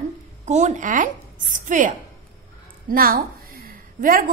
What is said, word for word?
cone and sphere. Now we are going